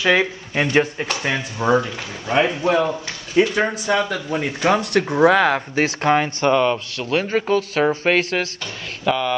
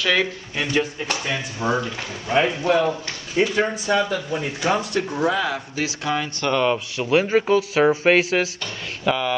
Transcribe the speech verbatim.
shape and just extends vertically, right? Well, it turns out that when it comes to graph these kinds of cylindrical surfaces, uh,